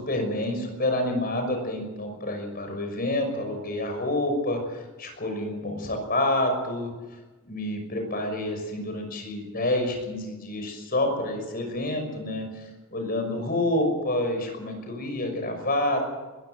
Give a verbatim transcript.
Super bem, super animado até então para ir para o evento. Aluguei a roupa, escolhi um bom sapato, me preparei assim durante dez, quinze dias só para esse evento, né? Olhando roupas, como é que eu ia, gravata.